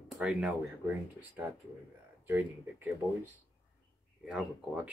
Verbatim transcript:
Right now we are going to start with uh, joining the cables. We have a coaxial